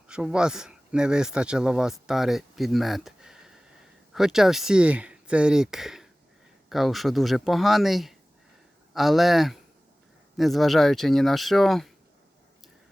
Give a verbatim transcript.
щоб у вас не вистачило вас тари під мед. Хоча всі цей рік кажуть, що дуже поганий, але незважаючи ні на що,